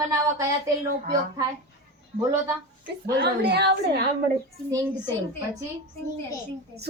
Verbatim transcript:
બનાવવા કયા તેલનો ઉપયોગ થાય? બોલો તા. આવડે આવડે આવડે. સિંગ તેલ. પછી